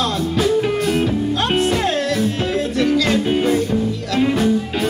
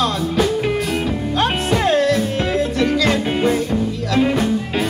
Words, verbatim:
Upstairs in every way.